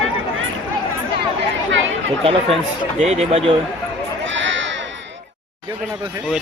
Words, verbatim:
તો ચાલો ફ્રેન્ડ્સ જઈએ તે બાજુ હવે